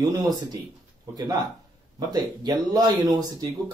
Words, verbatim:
University ಓಕೆನಾ. ಮತ್ತೆ ಎಲ್ಲಾ ಯೂನಿವರ್ಸಿಟಿಗೂ